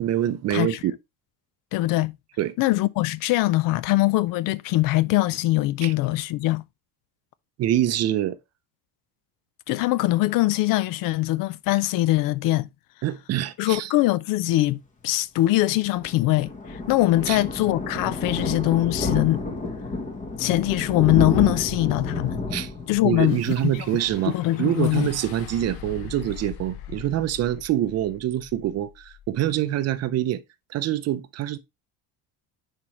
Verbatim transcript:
没问没问题。对不对？对，那如果是这样的话，他们会不会对品牌调性有一定的需要？你的意思是，就他们可能会更倾向于选择更 fancy 一点的店，就说更有自己独立的欣赏品味。那我们在做咖啡这些东西的前提是我们能不能吸引到他们，就是我你们你说他们的品味是什么？足够的如果他们喜欢极简风，我们就做极简风；你说他们喜欢复古风，我们就做复古风。我朋友之前开了家咖啡店，他这是做他是